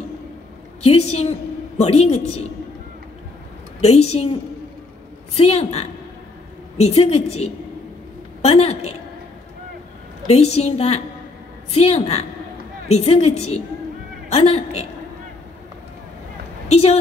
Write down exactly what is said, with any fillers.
球審森口、塁審須山、水口、真鍋。塁審は須山、水口、真鍋。以上